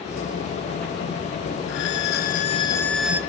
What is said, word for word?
(no speech)